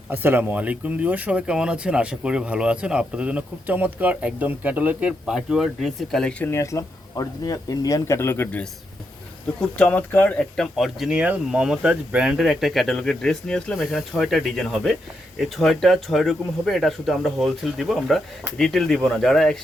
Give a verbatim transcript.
আসসালামু আলাইকুম ভিউয়ার, সবাই কেমন আছেন? আশা করি ভালো আছেন। আপনাদের জন্য খুব চমৎকার একদম ক্যাটালগের পার্টিওয়ার ড্রেসের কালেকশন নিয়ে আসলাম, অরিজিনাল ইন্ডিয়ান ক্যাটালগের ড্রেস। তো খুব চমৎকার একদম অরিজিনাল মমতাজ ব্র্যান্ডের একটা ক্যাটালগের ড্রেস নিয়ে আসলাম। এখানে ছয়টা ডিজাইন হবে, এই ছয়টা ছয় রকম হবে। এটা শুধু আমরা হোলসেল দিব, আমরা রিটেল দিব না। যারা